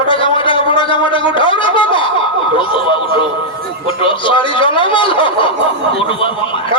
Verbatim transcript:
বড় জামাইটাকে বড় জামাইটাকে উঠাও রে বাবা, উঠো বাবা, উঠো উঠো, সরি চলো বলো, উঠো বাবা।